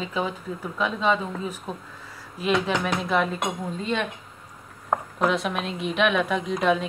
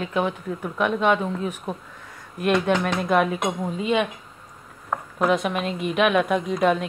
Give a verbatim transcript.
कवत तुड़का लगा दूंगी उसको। ये इधर मैंने गार्लिक को भून लिया है, थोड़ा सा मैंने घी डाला था, घी डालने